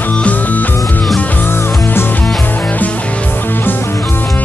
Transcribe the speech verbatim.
(no speech)